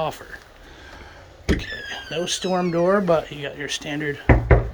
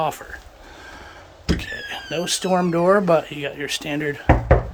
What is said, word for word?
offer. Okay, no storm door, but you got your standard